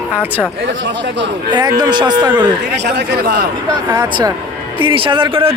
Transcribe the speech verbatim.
আচ্ছা একদম সস্তা গরু। আচ্ছা তিরিশ হাজার করে